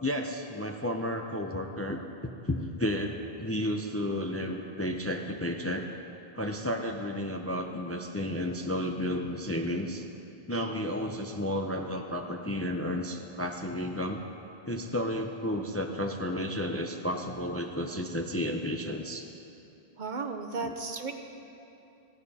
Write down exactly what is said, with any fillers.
Yes, my former coworker did. He used to live paycheck to paycheck, but he started reading about investing and slowly built savings. Now he owns a small rental property and earns passive income. His story proves that transformation is possible with consistency and patience. Wow, that's